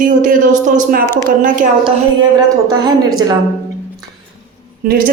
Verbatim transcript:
होती है दोस्तों, उसमें आपको करना क्या होता है, यह व्रत होता है निर्जला। निर्जला